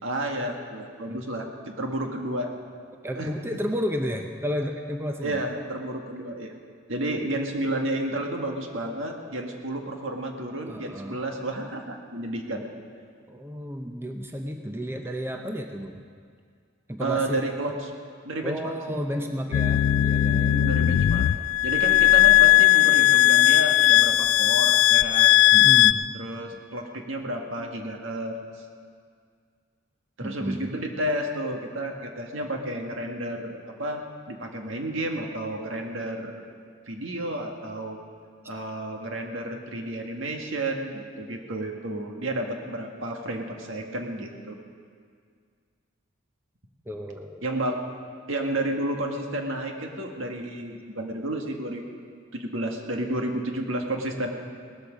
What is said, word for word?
Ah ya, ya, bagus lah. Terburuk kedua. Ya, bukti terburuk gitu ya kalau informasinya. Iya, terburuk kedua ya. Jadi Gen sembilan-nya Intel itu bagus banget, Gen sepuluh performa turun, Gen Heeh. sebelas wah menyedihkan. Oh, dia bisa gitu. Dilihat dari apa aja tuh, Bung? Eh, Informasi. dari cloud, dari benchmark sih. Oh, benchmark ya. Iya, iya, iya. Dari benchmark. Jadi kan kita kan pasti memperhitungkan dia ada berapa core, ya kan? Mm-mm. Terus clock speed-nya berapa gigahertz. Terus habis gitu Mm-mm. dites tuh, kita ngetesnya pakai ngerender apa, dipakai main game atau ngerender video atau eh, ngerender tiga D animation gitu-gitu itu. Dia dapat berapa frame per second gitu. Tuh. Yang bak yang dari dulu konsisten naik itu dari bukan dari dulu sih dua ribu tujuh belas, dari dua ribu tujuh belas konsisten